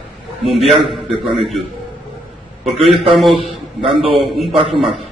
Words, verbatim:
mundial de plenitud. Porque hoy estamos dando un paso más